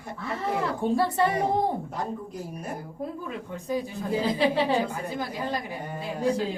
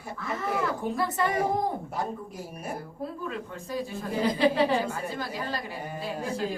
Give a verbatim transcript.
할게요. 아, 건강 살롱. 네. 남국에 있는 홍보를 벌써 해주셨는데 네. 마지막에 하려고 그랬는데. 네.